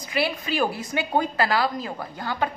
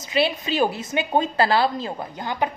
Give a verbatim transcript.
Strain free होगी, इसमें कोई तनाव नहीं होगा। यहाँ पर